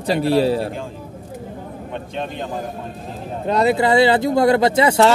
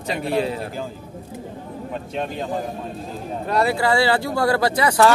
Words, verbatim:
चंगी है यार। बच्चा भी हमारा पाँच छह करा दे करा दे राजू, मगर बच्चा